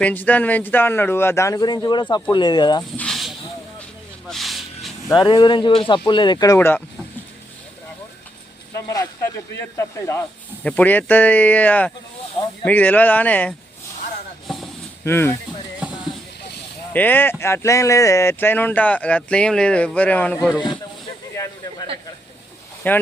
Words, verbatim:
పెంచుతాను పెంచుతా అన్నాడు, దాని గురించి కూడా సపోర్ట్ లేదు కదా, దాని గురించి కూడా సపోర్ట్ లేదు ఎక్కడ కూడా. ఎప్పుడు చేస్తుంది మీకు తెలియదానే? ఏ అట్లేం లేదు, ఎట్లయినా ఉంటా, అట్లేం లేదు, ఎవ్వరేమనుకోరు.